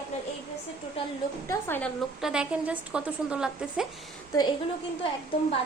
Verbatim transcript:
আপনার এই ড্রেসের টোটাল লুকটা, ফাইনাল লুকটা দেখেন জাস্ট কত সুন্দর লাগতেছে। তো এগুলো কিন্তু একদম